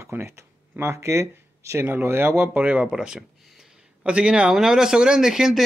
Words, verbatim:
con esto, más que llenarlo de agua por evaporación. Así que nada, un abrazo grande, gente.